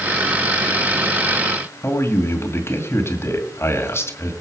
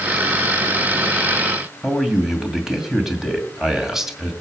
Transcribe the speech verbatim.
"How are you able to get here today?" I asked,